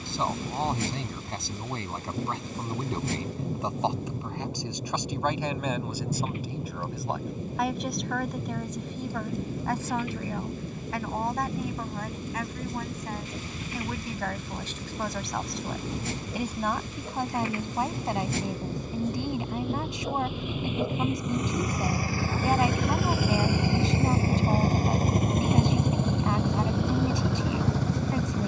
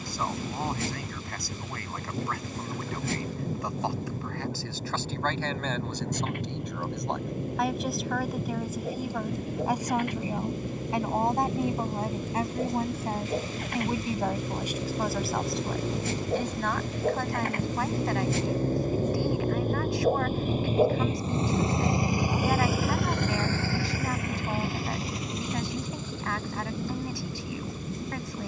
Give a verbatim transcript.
So all his anger passes away like a breath from the window pane, the thought that perhaps his trusty right-hand man was in some danger of his life. I have just heard that there is a fever at Sondrio, and all that neighborhood and everyone says it would be very foolish to expose ourselves to it. It is not because I am his wife that I say this. Indeed, I am not sure it becomes me to say it, yet I cannot bear that you should not be told of it, because you think he acts out of enmity to you. Prince Louis,